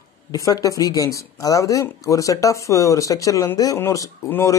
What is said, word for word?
defect free gains, அதாவது ஒரு set of ஒரு ஸ்ட்ரக்சர்லேருந்து இன்னொரு இன்னொரு